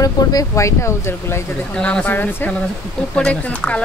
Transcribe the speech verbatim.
পড়বে হোয়াইট হাউসের গুলাই যে দেখুন নাম্বার আছে উপরে একটা কালার